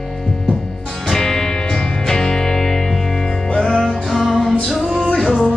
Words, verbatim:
(no speech)